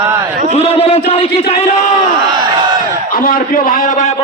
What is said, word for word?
জুড়ে বলেন চাই কি চাই না? আমার প্রিয় ভাইরা ভাই